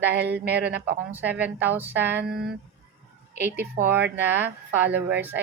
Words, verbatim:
dahil meron na po akong seven thousand eighty-four na followers.